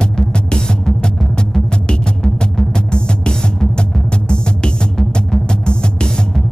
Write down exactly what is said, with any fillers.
(no speech)